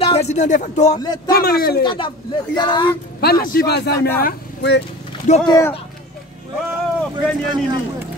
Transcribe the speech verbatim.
président de facto. L'État va son cadavre. L'État. Pas de Alzheimer. Oui. Docteur. Oh, premier ministre.